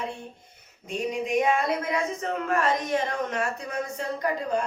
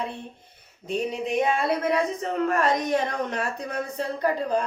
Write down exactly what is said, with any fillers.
दीन दयाल बिरस सोमवारी, हरऊ नाथ मन संकट।